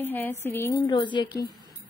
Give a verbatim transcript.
है सीरीन रोजिया की